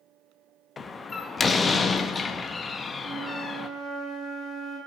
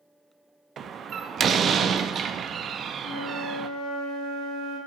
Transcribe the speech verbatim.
(no speech)